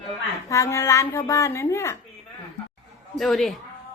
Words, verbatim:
พาเงินล้านเข้าบ้านนะเนี่ยดูดิ